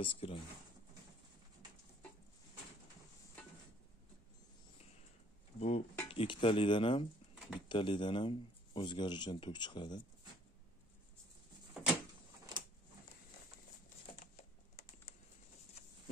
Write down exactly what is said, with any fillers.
Escreve. Bu ikkitalidan ham, bittalidan ham o'zgaruvchan tok chiqadi.